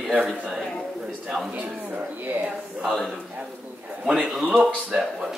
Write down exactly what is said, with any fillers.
Everything is down to two. Yes. Hallelujah. When it looks that way,